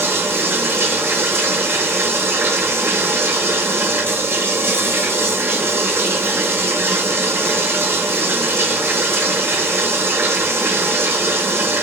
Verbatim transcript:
(no speech)